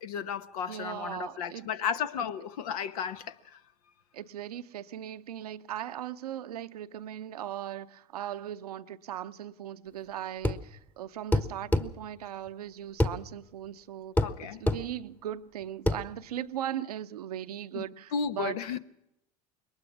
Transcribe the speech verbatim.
It's would have cost around one and a half Yeah, lakhs. But it's as of now, it I can't. it's very fascinating. Like I also like recommend, or I always wanted Samsung phones because I uh, from the starting point I always use Samsung phones, so it's Okay. very good things. And the flip one is very good, Too good. but